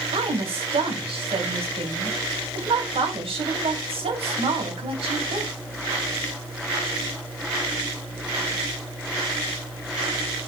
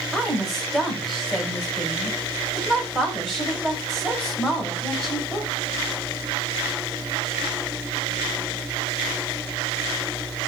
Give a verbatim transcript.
I am astonished, said Miss Bingley, that my father should have left so small a wretched book.